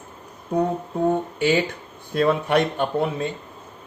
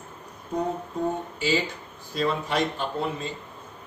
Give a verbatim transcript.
to to eight seven five upon में